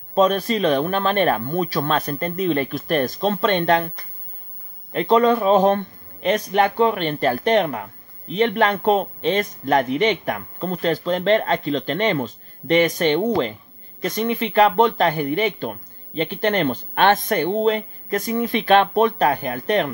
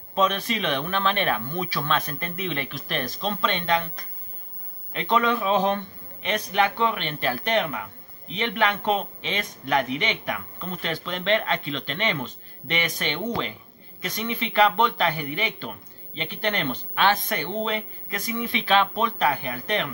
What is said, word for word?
Por decirlo de una manera mucho más entendible y que ustedes comprendan, el color rojo es la corriente alterna y el blanco es la directa. Como ustedes pueden ver, aquí lo tenemos, D C V, que significa voltaje directo, y aquí tenemos A C V, que significa voltaje alterno.